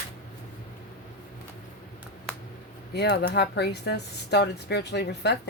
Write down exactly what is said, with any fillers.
Yeah, the High Priestess started spiritually reflecting.